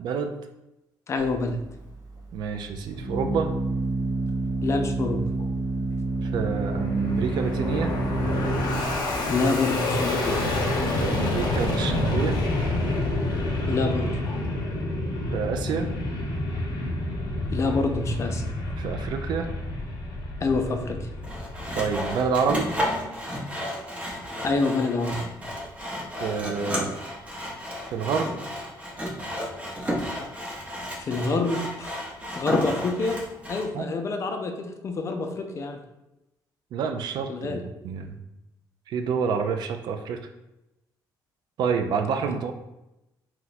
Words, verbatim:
بلد. ايوه بلد. ماشي يا سيدي. في اوروبا؟ لا مش في اوروبا. في امريكا اللاتينيه؟ لا برضه. امريكا الشماليه؟ لا برضه. في اسيا؟ لا برضه مش في اسيا. في افريقيا؟ ايوه في افريقيا. طيب بلد عربي؟ ايوه بلد عربي. في في الغرب؟ في الغرب غرب افريقيا. ايوه هي بلد عربي اكيد هتكون في غرب افريقيا يعني. لا مش شرط الغالب. يعني في دول عربية في شرق أفريقيا. طيب على البحر المتوسط؟